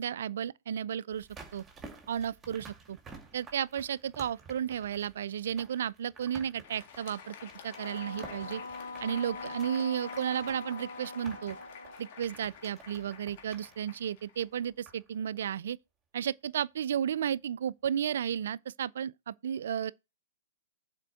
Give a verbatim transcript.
Able enable करू शकतो, on off करू शकतो. तर ते आपण शक्यतो ऑफ करून ठेवायला पाहिजे. जेणेकरून आपलं कोणी नाही का टॅगचा वापर चुकीचा करायला नाही पाहिजे आणि लोक आणि कोणाला पण आपण रिक्वेस्ट म्हणतो, रिक्वेस्ट जाते आपली वगैरे किंवा दुसऱ्यांची येते, ते पण तिथं सेटिंगमध्ये आहे आणि शक्यतो आपली जेवढी माहिती गोपनीय राहील ना, तसं आपण आपली अ